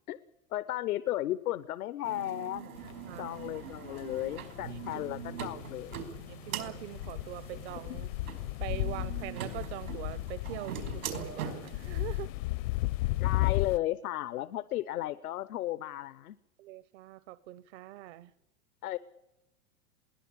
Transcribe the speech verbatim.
โอ้ยตอนนี้ตั๋วญี่ปุ่นก็ไม่แพงจองเลยจองเลยจัดแผนแล้วก็จองเลยพิมว่าพิมขอตัวไปจองไปวางแผนแล้วก็จองตั๋วไปเที่ยวญี่ปุ่นก่อนได้เลยค่ะแล้วถ้าติดอะไรก็โทรมานะเลยค่ะขอบคุณค่ะเออ